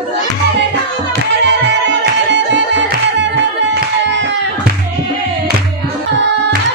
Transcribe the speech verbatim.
(no speech)